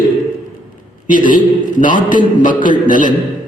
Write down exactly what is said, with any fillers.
இது நாட்டின் மக்கள் நலன்